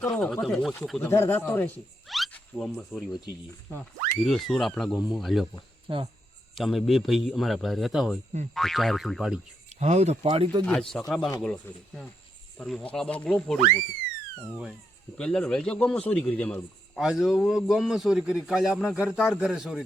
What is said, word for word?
વધારે જાતો રહેશે ગામમાં સોરી વચી જઈએ હીરો સોર આપણા ગામમાં હાલ્યો પો તમે બે ભાઈ અમારા ભાઈ રહેતા હોય તો ચાર થી પાડી ગયો હા તો પાડી તો આજ સકરાબાનો ગોલો સોરી પર મેં હોકળાબાનો ગોલો ફોડ્યો પોતે હોય પહેલા વેચો ગામમાં સોરી કરી દે મારું આજ ગામમાં સોરી કરી કાલે આપણા ઘર તાર ઘરે સોરી